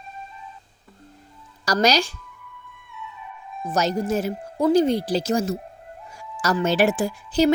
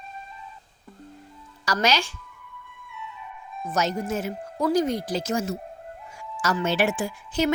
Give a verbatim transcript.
അമ്മേ. വൈകുന്നേരം ഉണ്ണി വീട്ടിലേക്ക് വന്നു. അമ്മയുടെ അടുത്ത് ഹിമ